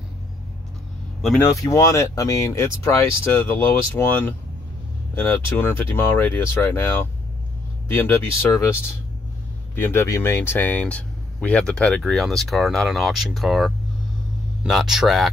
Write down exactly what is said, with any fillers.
Let me know if you want it. I mean, it's priced to the lowest one in a two hundred fifty mile radius right now. B M W serviced, B M W maintained. We have the pedigree on this car, not an auction car, not tracked.